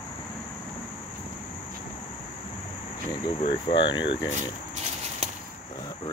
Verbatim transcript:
Can't go very far in here, can you? Uh,